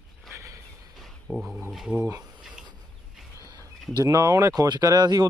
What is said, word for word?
ओहो जिन्ना उन्हें खुश कराया सी